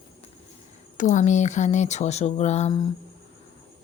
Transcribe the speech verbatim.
তো আমি এখানে ছশো গ্রাম